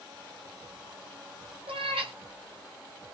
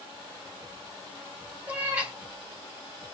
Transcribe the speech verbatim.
(no speech)